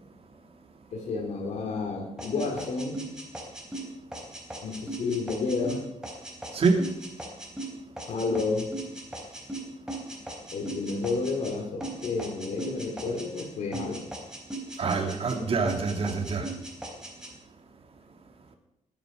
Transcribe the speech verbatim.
que se llamaba Warzone, no sé si te llega. Sí. Halo, el primer juego de balazo que me recuerdo fue Halo. Ah, ya, ya, ya, ya, ya.